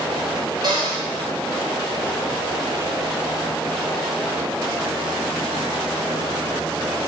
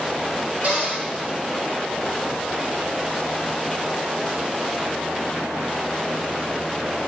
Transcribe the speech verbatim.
(no speech)